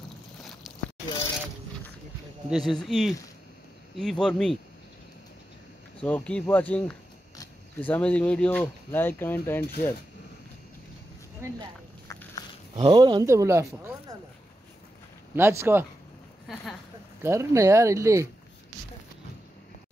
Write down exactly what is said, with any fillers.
This is E, E for me. So keep watching this amazing video. Like, comment and share. हो अंते मुलाफ नाच का कर ना यार इल्ली